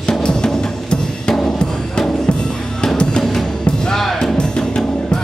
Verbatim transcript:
(no speech)